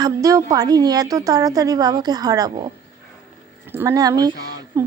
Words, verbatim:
ভাবতেও পারিনি এত তাড়াতাড়ি বাবাকে হারাবো। মানে আমি